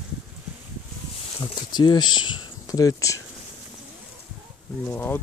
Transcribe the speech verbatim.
Tātad tieši priekš. No